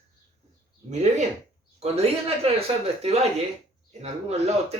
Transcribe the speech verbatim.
Mire bien, cuando iban atravesando este valle, en algunos lados